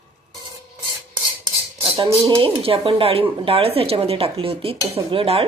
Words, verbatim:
आता मी हे जे आपण डाळी डाळच ह्याच्यामध्ये टाकली होती ते सगळं डाळ